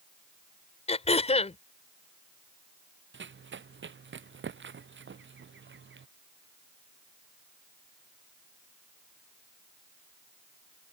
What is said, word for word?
(no speech)